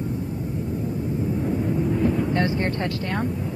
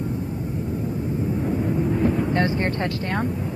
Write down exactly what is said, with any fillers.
Nose gear touchdown.